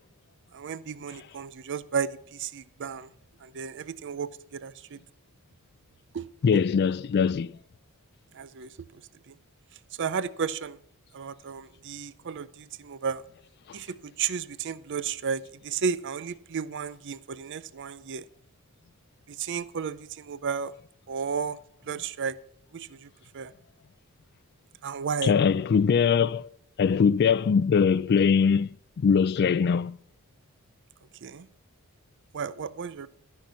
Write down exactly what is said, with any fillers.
And when big money comes, you just buy the P C, bam, and then everything works together straight Yes, that's that's it. as the way it's supposed to be. So I had a question about um the Call of Duty mobile. If you could choose between Blood Strike, if they say you can only play one game for the next one year, between Call of Duty mobile or Blood Strike, which would you prefer and I, why? I prepare I prepare uh, playing Lost right now. Okay, what what what's your